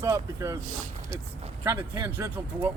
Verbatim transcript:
up because it's kind of tangential to what